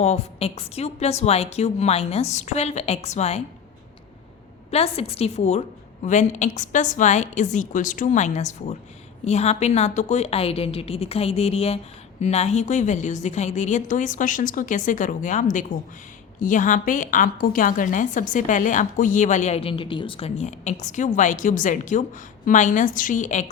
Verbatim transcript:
of x cube plus y cube minus twelve x y plus sixty-four when x plus y is equals to minus four। यहाँ पे ना तो कोई identity दिखाई दे रही है ना ही कोई वैल्यूज़ दिखाई दे रही है, तो इस क्वेश्चंस को कैसे करोगे आप? देखो यहाँ पे आपको क्या करना है, सबसे पहले आपको ये वाली आइडेंटिटी यूज़ करनी है, x cube Y cube Z cube minus three x